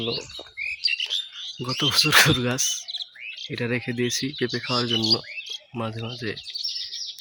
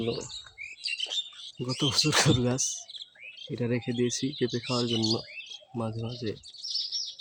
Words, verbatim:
গত বছরকার গাছ, এটা রেখে দিয়েছি পেঁপে খাওয়ার জন্য। মাঝে মাঝে